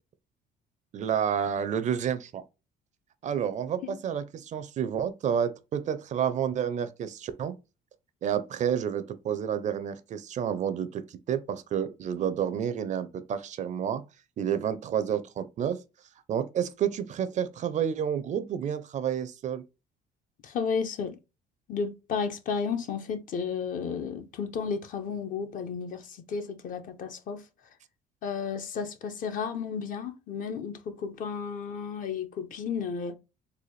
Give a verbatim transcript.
La, le deuxième choix. Alors, on va passer à la question suivante. Ça va être peut-être l'avant-dernière question. Et après, je vais te poser la dernière question avant de te quitter parce que je dois dormir. Il est un peu tard chez moi. Il est vingt-trois heures trente-neuf. Donc, est-ce que tu préfères travailler en groupe ou bien travailler seul? Travailler seul. De, par expérience, en fait, euh, tout le temps, les travaux en groupe à l'université, c'était la catastrophe. Euh, ça se passait rarement bien, même entre copains et copines. euh,